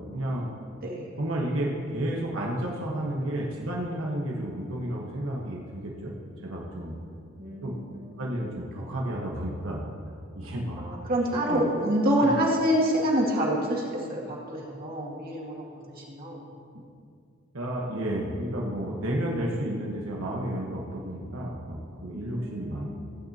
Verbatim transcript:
그냥 네. 정말 이게 계속 앉아서 하는 게 집안일 하는 게 좀 운동이라고 생각이 들겠죠? 제가 좀 좀 음. 집안일을 좀 격하게 하다 보니까 이게 막 아 그럼 따로 운동을 하실 시간은 잘 없으시겠어요 바쁘셔서 미리 먹여 놓으시면. 야 예. 그러니까 뭐 내면 낼 수 있는데 제가 마음의 여유가 없다 보니까 막 그 일 욕심이 많은